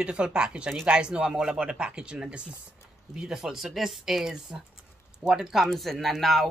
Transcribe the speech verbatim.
Beautiful package, and you guys know I'm all about the packaging, and this is beautiful. So this is what it comes in, and now